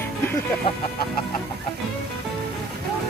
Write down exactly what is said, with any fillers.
(no speech)